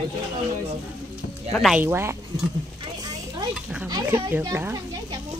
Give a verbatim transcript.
Nó đầy quá, không có khít được đó.